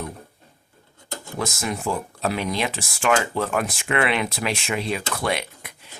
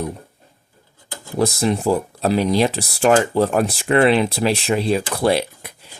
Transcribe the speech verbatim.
listen for, I mean, you have to start with unscrewing to make sure you hear click.